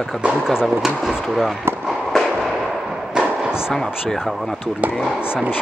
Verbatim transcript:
Taka dwójka zawodników, która sama przyjechała na turniej, sami się